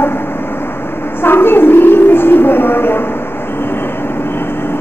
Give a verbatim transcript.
Something's really fishy going on here.